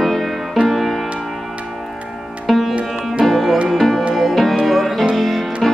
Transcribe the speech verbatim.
(no speech)